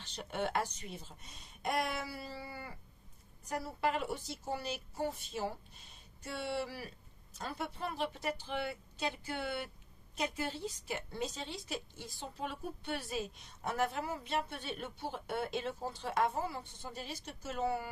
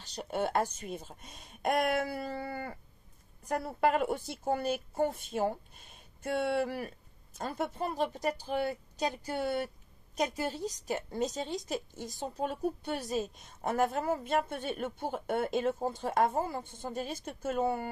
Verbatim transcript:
euh, à suivre. Euh, ça nous parle aussi qu'on est confiant, que on peut prendre peut-être quelques quelques risques, mais ces risques, ils sont pour le coup pesés. On a vraiment bien pesé le pour euh, et le contre avant, donc ce sont des risques que l'on